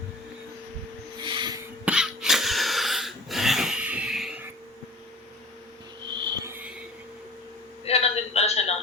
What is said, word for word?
Kaya nandito pala siya ng